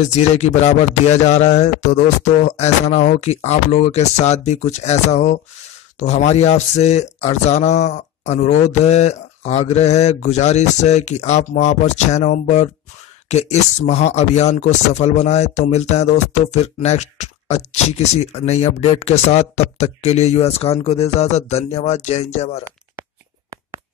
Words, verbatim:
जीरे की बराबर दिया जा रहा है। तो दोस्तों ऐसा ना हो कि आप लोगों के साथ भी कुछ ऐसा हो, तो हमारी आपसे अर्जाना अनुरोध है, आग्रह है, गुजारिश है कि आप वहाँ पर छः नवंबर के इस महाअभियान को सफल बनाएं। तो मिलते हैं दोस्तों फिर नेक्स्ट अच्छी किसी नई अपडेट के साथ। तब तक के लिए यूएस खान को दे इजाज़त। धन्यवाद। जय हिंद, जय भारत।